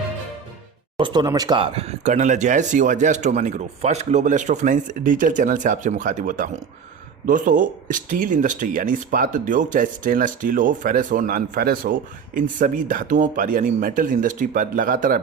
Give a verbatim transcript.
दोस्तों नमस्कार, colonel Ajay CEO Ajay astro money group first global astro finance digital channel से आपसे मुखातिब होता हूं। दोस्तों स्टील इंडस्ट्री यानी इस्पात उद्योग, चाहे स्टेनलेस स्टील हो, फेरस हो, नॉन फेरस हो, इन सभी धातुओं पर यानी मेटल इंडस्ट्री पर लगातार